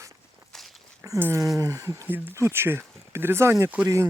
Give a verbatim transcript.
Йдуть чи підрізання корінь,